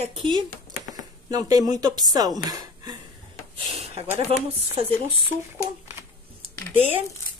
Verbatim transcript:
Aqui não tem muita opção. Agora vamos fazer um suco de